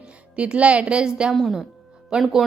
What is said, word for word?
तिथला ॲड्रेस द्या म्हणून. पण कोण